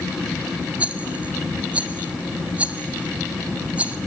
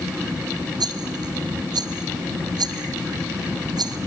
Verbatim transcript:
(no speech)